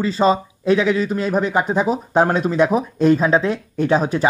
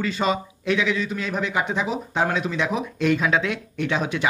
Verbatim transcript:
কুড়ি শ এইটাকে যদি তুমি এইভাবে কাটতে থাকো তার মানে তুমি দেখো এইখানটাতে এটা হচ্ছে